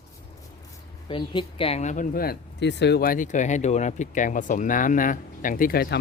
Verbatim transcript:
เป็นพริกแกงนะเพื่อนๆที่ซื้อไว้ที่เคยให้ดูนะพริกแกงผสมน้ำนะอย่างที่เคยทำ